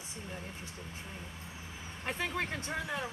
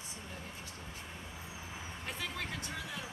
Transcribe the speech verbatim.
Seemed uninterested in trees. I think we can turn that around.